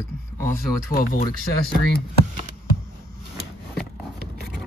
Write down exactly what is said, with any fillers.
Also a twelve volt accessory.